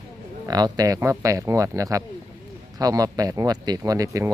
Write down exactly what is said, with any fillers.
เอาแตกมาแปดงวดนะครับเข้ามาแปดงวดติดงวดนี้เป็น